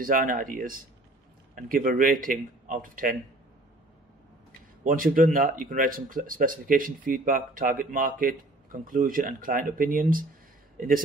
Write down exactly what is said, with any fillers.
his own ideas and give a rating out of ten. Once you've done that, you can write some specification feedback, target market, conclusion and client opinions. In this